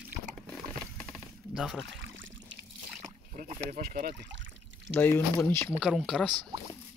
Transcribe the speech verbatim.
Da, frate. Frate, care faci karate. Dar eu nu văd nici măcar un caras.